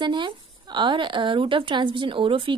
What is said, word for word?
है और root of transmission ओरोफिक